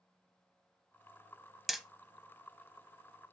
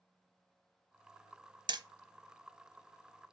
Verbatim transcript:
(no speech)